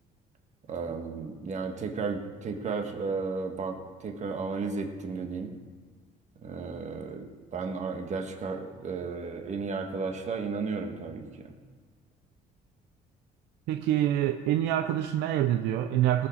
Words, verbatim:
Eee, yani tekrar tekrar eee, bak tekrar analiz ettiğimde diyeyim, eee, ben gerçek eee, en iyi arkadaşlığa inanıyorum tabii ki. Peki en iyi arkadaşın ne elde ediyor? En iyi arkadaşın